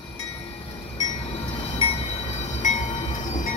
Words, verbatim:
(no speech)